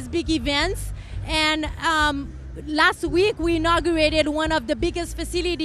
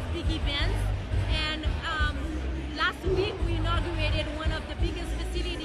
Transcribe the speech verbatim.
big events. And um, last week we inaugurated one of the biggest facilities